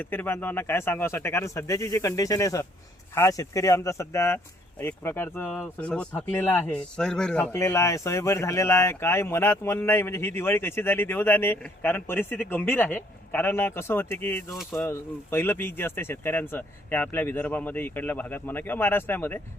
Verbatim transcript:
शेतकरी बांधवांना काय सांगावं असं वाटतं, कारण सध्याची जी कंडिशन आहे सर, हा शेतकरी आमचा सध्या एक प्रकारचं थकलेला आहे थकलेला आहे सैबर झालेला आहे. काय मनात मन नाही, म्हणजे ही दिवाळी कशी झाली देव जाणे. कारण परिस्थिती गंभीर आहे. कारण कसं होते की जो पहिलं पीक जे असते शेतकऱ्यांचं हे आपल्या विदर्भामध्ये इकडल्या भागात म्हणा किंवा महाराष्ट्रामध्ये